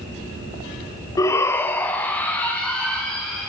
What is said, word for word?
(no speech)